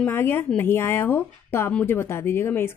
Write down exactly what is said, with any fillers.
में आ गया, नहीं आया हो तो आप मुझे बता दीजिएगा, मैं इस